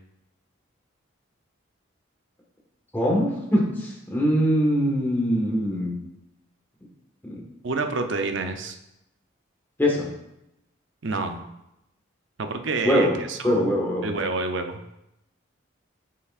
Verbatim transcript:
¿Cómo? Mm, Pura proteína es. queso. No, no porque Huevo, queso. huevo, huevo, El huevo. huevo, el huevo.